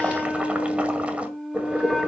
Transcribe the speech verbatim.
(no speech)